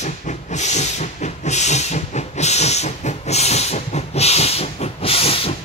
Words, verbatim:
(no speech)